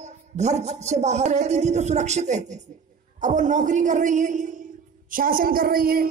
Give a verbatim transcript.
घर से बाहर रहती थी तो सुरक्षित रहती थी, अब वो नौकरी कर रही है, शासन कर रही है,